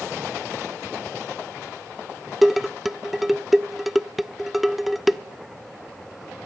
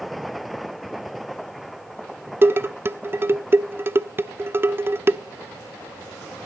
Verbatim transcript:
(no speech)